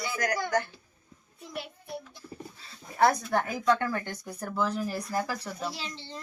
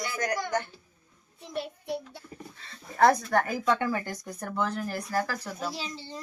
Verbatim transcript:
అసలు ఈ పక్కన పెట్టేసుకో సరే భోజనం చేసినాక చూద్దాం.